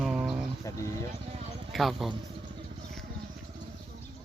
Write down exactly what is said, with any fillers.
อ๋อก็ดีครับผม